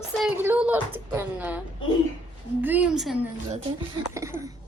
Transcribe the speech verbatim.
Sevgili ol artık benimle. Büyüğüm senden zaten.